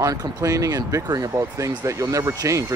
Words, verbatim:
on complaining and bickering about things that you'll never change.